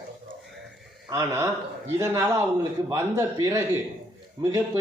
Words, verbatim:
ஆனால் இதனால் அவங்களுக்கு வந்த பிறகு மிகப்பெரிய